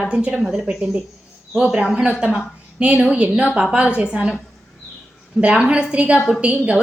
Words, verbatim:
ప్రార్థించడం మొదలుపెట్టింది. ఓ బ్రాహ్మణోత్తమ, నేను ఎన్నో పాపాలు చేశాను. బ్రాహ్మణ స్త్రీగా పుట్టి గౌరవ